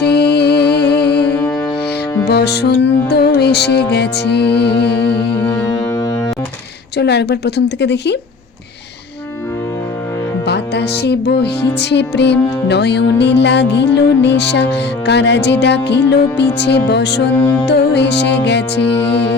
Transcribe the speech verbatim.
বসন্ত এসে গেছে। চলো আরেকবার প্রথম থেকে দেখি। বাতাসে বহিছে প্রেম, নয়নে লাগিল নেশা, কারা যে ডাকিল পিছে, বসন্ত এসে গেছে।